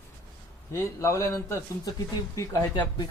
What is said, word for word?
हे लावल्यानंतर तुमचं किती पीक आहे त्या पीक